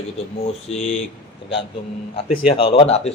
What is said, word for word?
gitu, musik, tergantung artis ya. Kalau lo kan artis